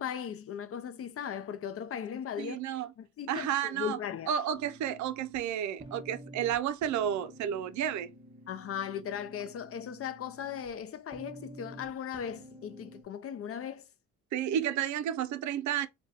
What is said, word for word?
país, una cosa así, ¿sabes? Porque otro país lo invadió. Sí, no. Ajá, no. O, o que se, o que se, o que el agua se lo, se lo lleve. Ajá, literal, que eso, eso sea cosa de, ese país existió alguna vez, y tú, que como que alguna vez. Sí, y que te digan que fue hace treinta años.